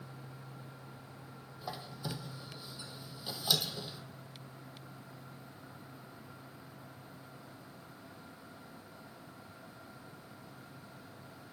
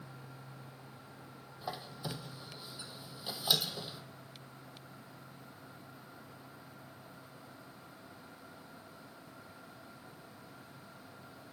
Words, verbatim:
(no speech)